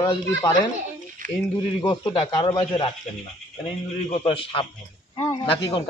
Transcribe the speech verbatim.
আপনারা যদি পারেন ইন্দুরির গোস্তটা কারোর বাড়িতে রাখবেন না, কারণ ইন্দুরির গোস্ত সাপ হবে নাকি কোন